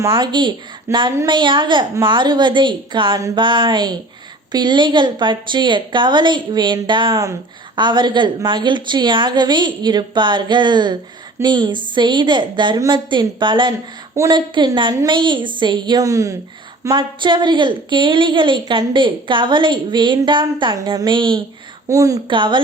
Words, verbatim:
மாகி நன்மையாக மாறுவதை காண்பாய். பிள்ளைகள் பற்றிய கவலை வேண்டாம், அவர்கள் மகிழ்ச்சியாகவே இருப்பார்கள். நீ செய்த தர்மத்தின் பலன் உனக்கு நன்மையை செய்யும். மற்றவர்கள் கேலிகளை கண்டு கவலை வேண்டாம் தங்கமே. உன் கவலை